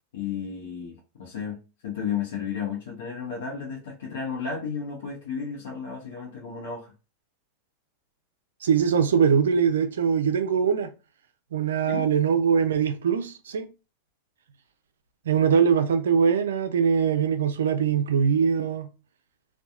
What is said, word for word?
Y no sé, siento que me serviría mucho tener una tablet de estas que traen un lápiz y uno puede escribir y usarla básicamente como una hoja. Sí, sí, son súper útiles. De hecho, yo tengo una, una ¿Sí? Lenovo M diez Plus, sí. Es una tablet bastante buena, tiene, viene con su lápiz incluido.